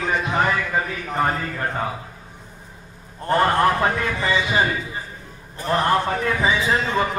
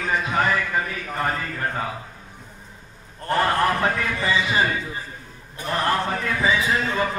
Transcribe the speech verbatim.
न छाए कभी काली घटा और आफते फैशन और आफते फैशन